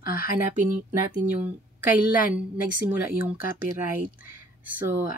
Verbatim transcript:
uh, hanapin natin yung kailan nagsimula yung copyright. So,